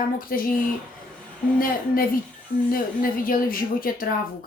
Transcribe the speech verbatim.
kámo, kteří ne, neví, ne, neviděli v životě trávu.